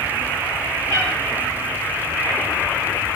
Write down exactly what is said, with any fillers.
(no speech)